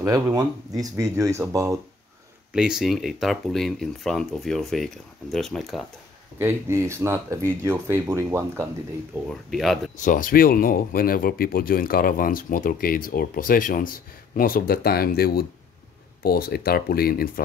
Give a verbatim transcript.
Hello everyone, this video is about placing a tarpaulin in front of your vehicle. And there's my cat. Okay, this is not a video favoring one candidate or the other. So as we all know, whenever people join caravans, motorcades or processions, most of the time they would post a tarpaulin in front